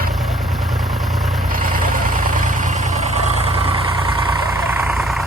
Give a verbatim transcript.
(no speech)